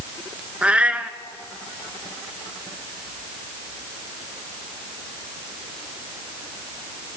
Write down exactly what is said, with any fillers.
(no speech)